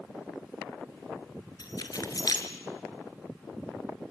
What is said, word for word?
(no speech)